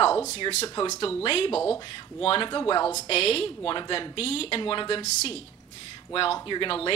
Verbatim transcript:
wells, you're supposed to label one of the wells A, one of them B, and one of them C. Well, you're going to label